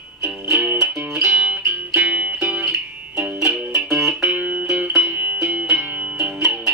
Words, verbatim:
(no speech)